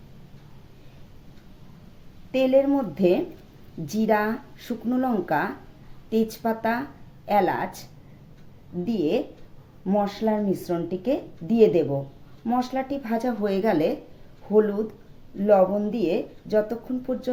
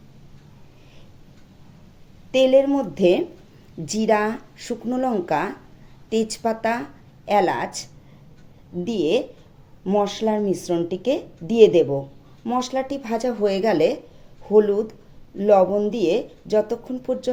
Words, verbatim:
তেলের মধ্যে জিরা, শুকনো লঙ্কা, তেজপাতা, এলাচ দিয়ে মশলার মিশ্রণটিকে দিয়ে দেব। মশলাটি ভাজা হয়ে গেলে হলুদ, লবণ দিয়ে যতক্ষণ পর্যন্ত